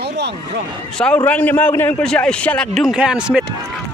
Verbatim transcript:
Sau rang ni mau kena persia Shalak Duncan Smith.